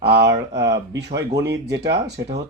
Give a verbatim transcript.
আর বিষয় গণিত যেটা সেটা হচ্ছে